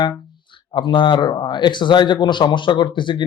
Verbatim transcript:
আপনার এক্সারসাইজে কোনো সমস্যা করতেছে কি